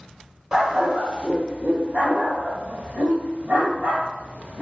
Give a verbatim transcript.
(no speech)